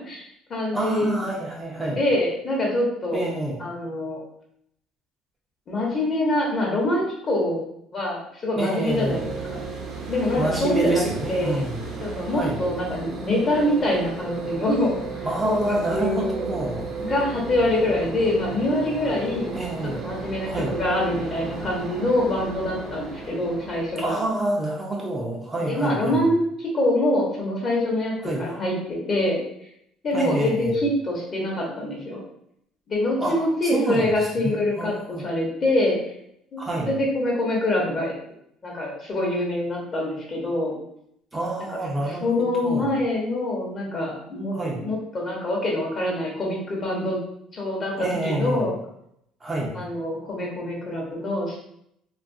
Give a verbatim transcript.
感あじあ、はいはいはい。で、なんかちょっと、ええ、えあの、真面目な、まあ、ロマン飛行はすごいえ、え真面目じゃないですえ、か。でもなんか真面目そうじゃなくですよね。て、そのうん。もっはい。となんかネタみたいな感じの音ああ、なるほ楽ど。がはち割ぐらいで、まあ、に割ぐらいえちょっとえ、真面目なはい。曲があるみたいな感じのバンドだったんですけど、最初が。ああ、なるほど。はいで、まあ、ロはいはい。マン飛行もその最初のやつはい。から入ってて、でええ、も全然ヒッええ、トしてなかったんですよ。で、後々あ、そうなんそれがですね。シングルカットあされて、あ、はい。それで米米クラブがなんかすごい有名になったんですけど、なんかああ、なるそほど。の前のなんかも、はい。もっとなんかわけのわからないコミックバンド調だっええ、た時のええ、はい。あの米米クラブの